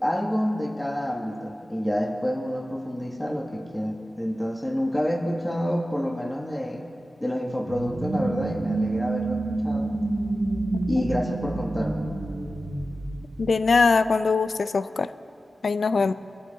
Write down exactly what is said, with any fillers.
algo de cada ámbito y ya después uno profundiza lo que quiere. Entonces nunca había escuchado, por lo menos de, de los infoproductos, la verdad, y me alegra haberlo escuchado. Y gracias por contarme. De nada, cuando gustes, Oscar. Ahí nos vemos.